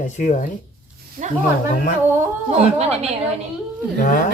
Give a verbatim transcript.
แต่เชื่อนี่ น้ำหอดมันโอ้หอดมันในแม่เลยนี่